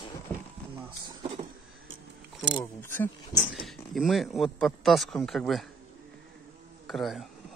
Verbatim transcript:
у нас круглогубцы. И мы вот подтаскиваем как бы к краю.